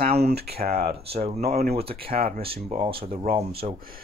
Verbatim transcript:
sound card. So not only was the card missing, but also the ROM. So